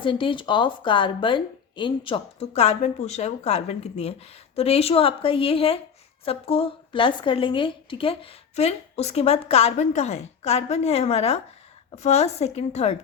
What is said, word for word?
Percentage of carbon in chalk, तो carbon पूछ रहा है वो कार्बन कितनी है, तो रेशो आपका ये है, सबको प्लस कर लेंगे, ठीक है। फिर उसके बाद कार्बन कहाँ है, कार्बन है हमारा फर्स्ट सेकंड थर्ड,